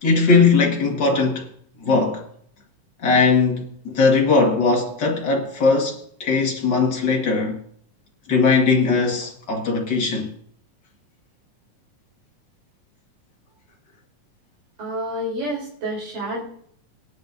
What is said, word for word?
It feels like important work, and the reward was that at first taste months later, reminding us of the vacation. Uh, yes, the shared